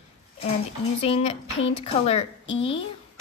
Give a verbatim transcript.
And using paint color E,